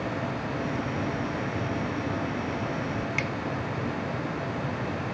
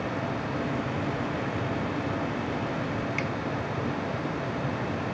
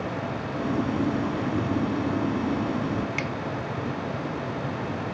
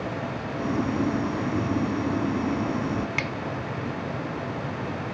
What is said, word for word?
(no speech)